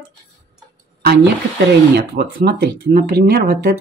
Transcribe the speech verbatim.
а некоторые нет. Вот смотрите, например, вот это